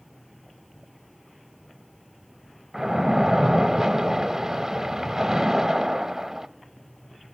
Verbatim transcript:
(no speech)